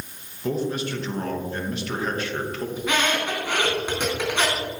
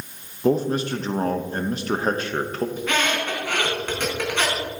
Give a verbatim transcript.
Both Mister Jerome and Mister Heckscher told